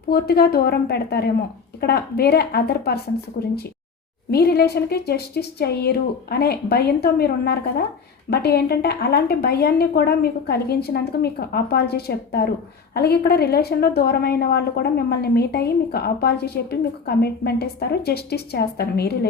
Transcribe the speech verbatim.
పూర్తిగా దూరం పెడతారేమో. ఇక్కడ వేరే అదర్ పర్సన్స్ గురించి మీ రిలేషన్కి జస్టిస్ చెయ్యరు అనే భయంతో మీరు ఉన్నారు కదా. బట్ ఏంటంటే అలాంటి భయాన్ని కూడా మీకు కలిగించినందుకు మీకు అపాలజీ చెప్తారు. అలాగే ఇక్కడ రిలేషన్లో దూరమైన వాళ్ళు కూడా మిమ్మల్ని మీట్ అయ్యి మీకు అపాలజీ చెప్పి మీకు కమిట్మెంట్ ఇస్తారు, జస్టిస్ చేస్తారు మీ రిలేషన్.